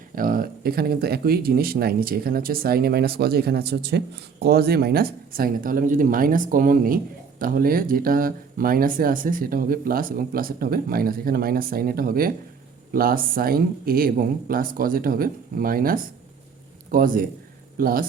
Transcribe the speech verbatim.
এখানে কিন্তু একই জিনিস নাই নিচে, এখানে হচ্ছে সাইন এ মাইনাস কজ এ, এখানে আছে হচ্ছে কজ এ মাইনাস সাইন এ। তাহলে আমি যদি মাইনাস কমন নিই তাহলে যেটা মাইনাসে আসে সেটা হবে প্লাস এবং প্লাসেরটা হবে মাইনাস। এখানে মাইনাস সাইন এটা হবে প্লাস সাইন এ এবং প্লাস কজ এটা হবে মাইনাস কজ এ প্লাস